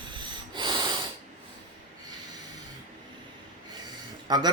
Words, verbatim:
अगर